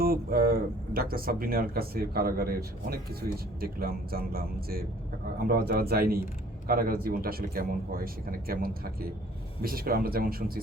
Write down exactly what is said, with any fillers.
তো ডাক্তার সাবরিনার কাছে কারাগারের অনেক কিছুই দেখলাম, জানলাম যে আমরা যারা যাইনি কারাগারের জীবনটা আসলে কেমন হয়, সেখানে কেমন থাকে। বিশেষ করে আমরা যেমন শুনছি